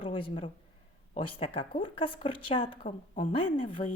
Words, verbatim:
розміру. Ось така курка з курчатком у мене вийшла.